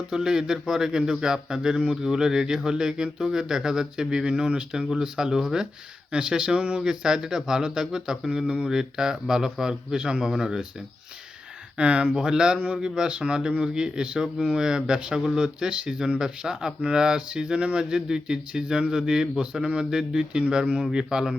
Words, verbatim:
তুললে ঈদের পরে কিন্তু আপনাদের মুরগিগুলো রেডি হলে কিন্তু দেখা যাচ্ছে বিভিন্ন অনুষ্ঠানগুলো চালু হবে, সে সময় মুরগির চাহিদাটা ভালো থাকবে, তখন কিন্তু রেটটা ভালো পাওয়ার খুবই সম্ভাবনা রয়েছে। ব্রয়লার মুরগি বা সোনালী মুরগি এসব ব্যবসাগুলো হচ্ছে সিজন ব্যবসা। আপনারা সিজনের মধ্যে দুই তিন সিজন যদি বছরের মধ্যে দুই তিনবার মুরগি পালন